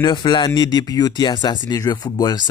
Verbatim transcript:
Neuf l'année depuis yo ti assassiné joueur football